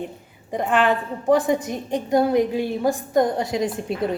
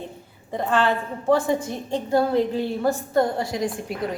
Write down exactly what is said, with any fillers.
तर आज उपवासाची एकदम वेगळी मस्त अशी रेसिपी करूया.